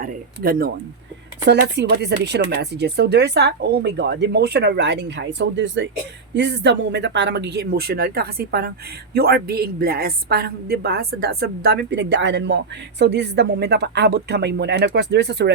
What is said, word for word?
Are, ganon. So let's see what is additional messages. So there's a, oh my God, emotional riding high. So there's a, this is the moment na parang magiging emotional ka kasi parang you are being blessed. Parang, di ba, sa, sa daming pinagdaanan mo. So this is the moment na paabot kamay mo. And of course, there's a surrender.